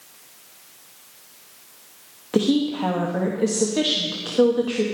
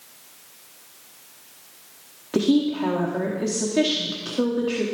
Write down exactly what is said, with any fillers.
The heat, however, is sufficient to kill the tree.